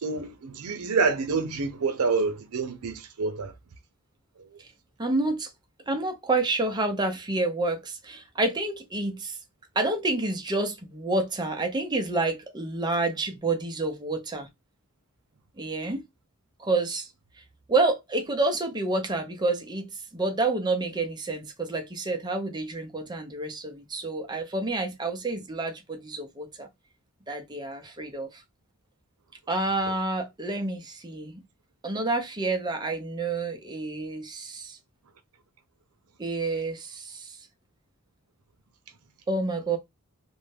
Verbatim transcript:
So do you is it that they don't drink water or they don't bathe with water? I'm not I'm not quite sure how that fear works. I think it's I don't think it's just water. I think it's like large bodies of water. Yeah. Cause well, it could also be water because it's but that would not make any sense because like you said, how would they drink water and the rest of it? So I for me I, I would say it's large bodies of water that they are afraid of. Uh let me see. Another fear that I know is is oh my god.